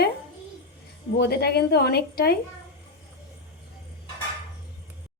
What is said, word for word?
বোঁদেটা কিন্তু অনেকটাই